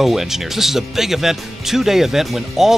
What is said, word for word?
engineers. This is a big event, two-day event when all